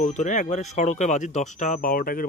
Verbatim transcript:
কবুতরে একবারে সড়কে বাজি দশটা বারোটা করে